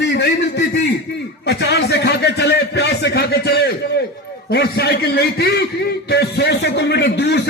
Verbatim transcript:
नहीं मिलती थी, अचार से खा के चले, प्याज से खा के चले, और साइकिल नहीं थी तो सौ सौ किलोमीटर दूर से